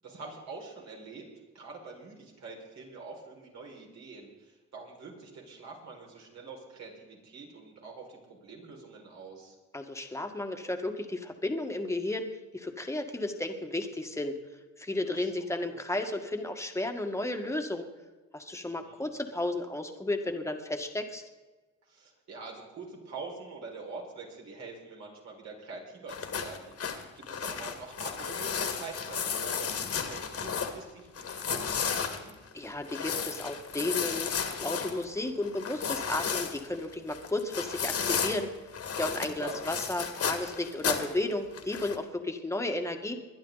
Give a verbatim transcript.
Das habe ich auch schon erlebt. Gerade bei Müdigkeit fehlen mir oft irgendwie neue Ideen. Warum wirkt sich denn Schlafmangel so schnell auf Kreativität und auch auf die Problemlösungen aus? Also Schlafmangel stört wirklich die Verbindungen im Gehirn, die für kreatives Denken wichtig sind. Viele Ach drehen sich dann im so. Kreis und finden auch schwer eine neue Lösung. Hast du schon mal Mhm. kurze Pausen ausprobiert, wenn du dann feststeckst? Ja, also kurze Pausen oder der Ortswechsel, die helfen mir manchmal wieder kreativer zu werden. Gibt es aber noch andere Möglichkeiten, das Gehirn positiv zu beeinflussen? Ja, die gibt es auch Dehnen, laute Musik und bewusstes Atmen, die können wirklich mal kurzfristig aktivieren. Ja, und ein Glas Wasser, Tageslicht oder Bewegung, die bringen auch wirklich neue Energie.